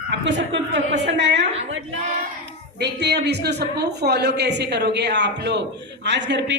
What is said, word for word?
आपको सबको पसंद आया? देखते हैं अब इसको सबको फॉलो कैसे करोगे आप लोग। आज घर पे